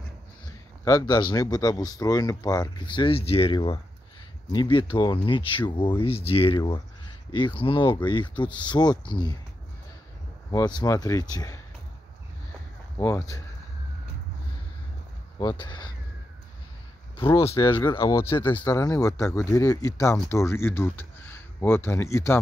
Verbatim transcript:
как должны быть обустроены парки. Все из дерева. Ни бетон, ничего, из дерева. Их много, их тут сотни. Вот, смотрите. Вот. Вот. Просто, я же говорю, а вот с этой стороны вот так вот деревья, и там тоже идут. Вот они, и там.